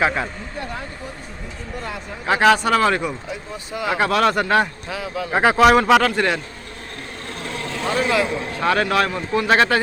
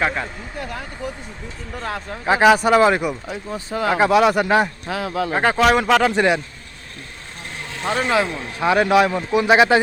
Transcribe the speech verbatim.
কাকার কাকা আসসালামু আলাইকুম। কাকা ভালো আছেন না? হ্যাঁ ভালো। কাকা কয় মন পাট আনছিলেন? সাড়ে নয় মন। সাড়ে নয় মন কোন জায়গাতে